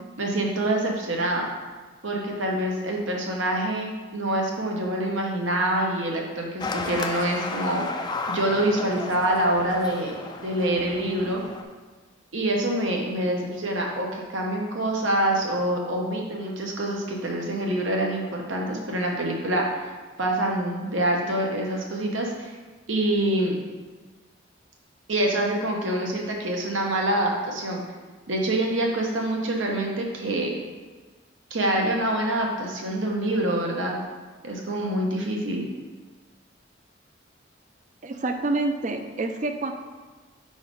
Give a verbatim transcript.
me siento decepcionada, porque tal vez el personaje no es como yo me lo imaginaba y el actor que escogieron no es como yo lo visualizaba a la hora de, de leer el libro. Y eso me, me decepciona, o que cambien cosas, o omiten muchas cosas que tal vez en el libro eran importantes, pero en la película pasan de alto esas cositas. Y, y eso hace como que uno sienta que es una mala adaptación. De hecho, hoy en día cuesta mucho realmente que, que haya una buena adaptación de un libro, ¿verdad? Es como muy difícil. Exactamente, es que cuando